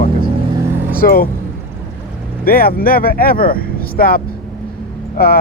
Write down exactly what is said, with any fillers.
So they have never ever stopped uh,